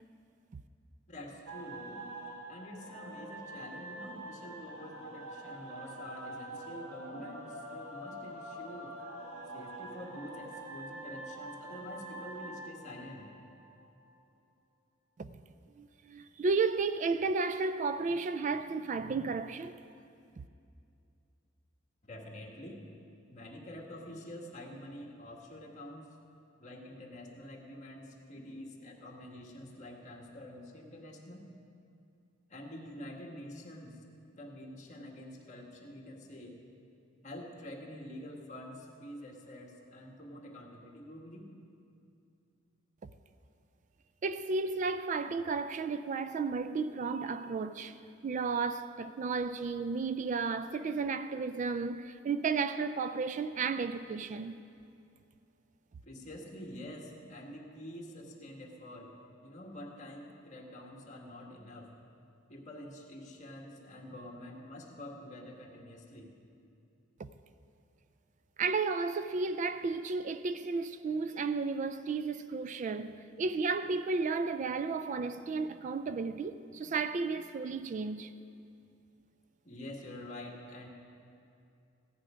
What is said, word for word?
That's true. And it's a major challenge. You know, whistleblower protection laws are essential. Governments uh, must ensure safety for those exposing corruptions. Otherwise, people will stay silent. Do you think international cooperation helps in fighting corruption? Definitely. Many corrupt officials hide money in offshore accounts like international agreements, treaties, and organizations like Transparency International and the United Nations Convention Against Corruption, we can say, help track any illegal funds, freeze assets, and promote accountability globally. It seems like fighting corruption requires a multi pronged approach. Laws, technology, media, citizen activism, international cooperation, and education. Precisely, yes, and the key is sustained effort. You know, one time crackdowns are not enough. People, institutions, and government must work together continuously. And I also feel that teaching ethics in schools and universities is crucial. If young people learn the value of honesty and accountability, society will slowly change. Yes, you're right. And